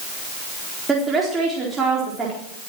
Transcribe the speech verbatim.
Since the restoration of Charles the Second,